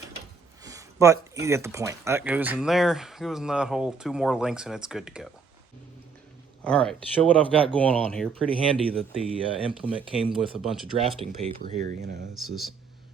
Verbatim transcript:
But you get the point. That goes in there, goes in that hole, two more links, and it's good to go. All right, to show what I've got going on here. Pretty handy that the uh, implement came with a bunch of drafting paper here. You know, this is